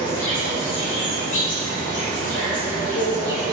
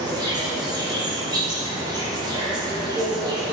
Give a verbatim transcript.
(no speech)